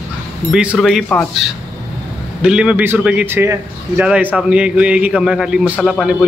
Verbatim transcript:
बीस रुपए की पाँच, दिल्ली में बीस रुपए की छः है, ज़्यादा हिसाब नहीं है, एक ही कम है, खाली मसाला पानी पूरी